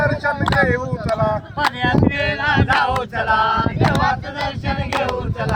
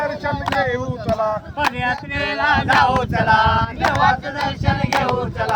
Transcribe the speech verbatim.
दर्शन घेऊ चला, पदयात्रेला जाऊ चला, देवाचं दर्शन घेऊ चला.